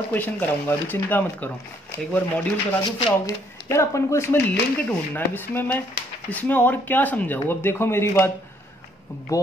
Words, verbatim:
Question कराऊंगा, अभी चिंता मत करो, एक बार मॉड्यूल करा दूं फिर आओगे। यार अपन को इसमें लिंक ढूंढना है, इसमें मैं इसमें और क्या समझाऊं। अब देखो मेरी बात,